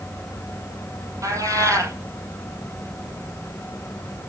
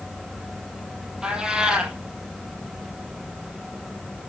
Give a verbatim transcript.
(no speech)